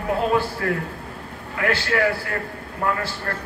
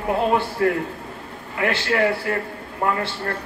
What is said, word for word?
बहुत से ऐसे ऐसे मानस में